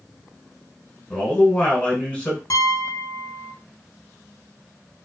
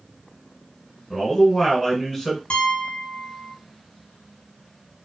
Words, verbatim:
But all the while I knew some